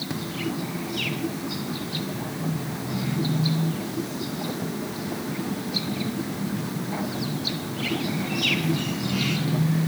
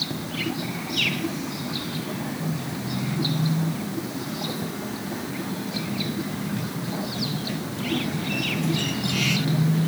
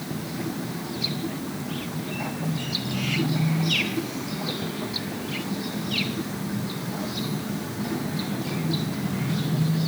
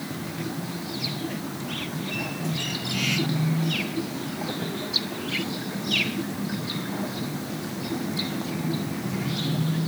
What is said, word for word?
(no speech)